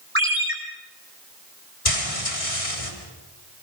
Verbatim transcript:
(no speech)